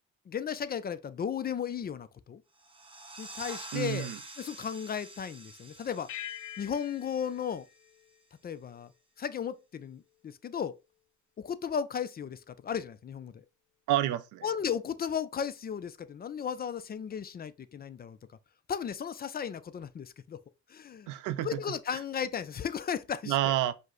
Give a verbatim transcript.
現代社会から言ったらどうでもいいようなことに対しうて、ん。すごく考えたいんですよね。例えば、日本語の、例えば、最近思ってるんですけど、お言葉を返すようですかとかあるじゃないですか、日本語で。ありますね。なんでお言葉を返すようですかって、なんでわざわざ宣言しないといけないんだろうとか、多分ね、その些細なことなんですけど、そういうこと考えたいんですよ。そういうことに対して。ああ。